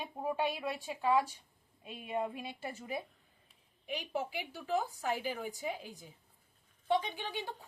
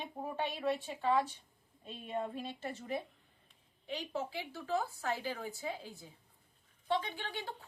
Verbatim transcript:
পুরোটাই রয়েছে কাজ এই ভিনেকটা জুড়ে। এই পকেট দুটো সাইডে রয়েছে, এই যে পকেটগুলো কিন্তু